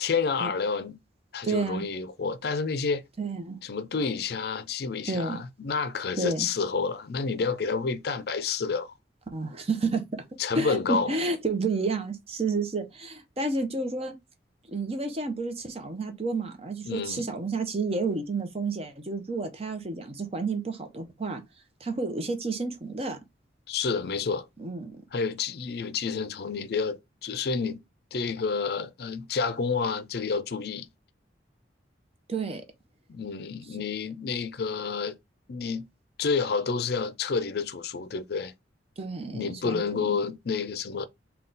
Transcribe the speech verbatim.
天然饵料它就容易活，但是那些什么对虾、基尾虾，那可是伺候了，那你得要给它喂蛋白饲料。嗯，成本高，就不一样，是是是，但是就是说，嗯，因为现在不是吃小龙虾多嘛，而且说吃小龙虾其实也有一定的风险，嗯、就是如果它要是养殖环境不好的话，它会有一些寄生虫的。是的，没错，嗯，还有寄有寄生虫，你得要，所以你这个呃加工啊，这个要注意。对。嗯，你那个你最好都是要彻底的煮熟，对不对？对，你不能够那个什么，